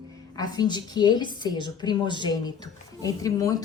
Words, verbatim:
a fim de que ele seja o primogênito entre muitos